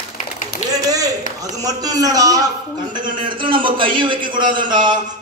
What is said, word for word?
அது மட்டும் இல்லடா, கண்ட கண்ட இடத்துல நம்ம கையை வைக்க கூடாதுடா.